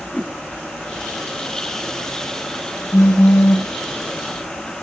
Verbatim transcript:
(no speech)